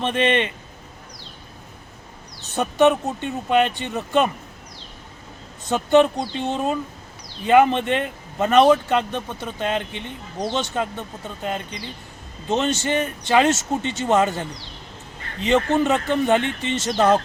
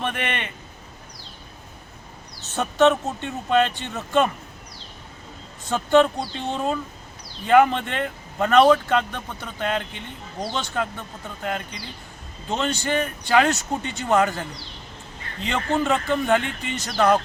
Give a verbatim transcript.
मध्ये सत्तर कोटी रुपयाची रक्कम सत्तर कोटीवरून यामध्ये बनावट कागदपत्र तयार केली, बोगस कागदपत्र तयार केली, दोनशे चाळीस कोटीची वाढ झाली, एकूण रक्कम झाली तीनशे दहा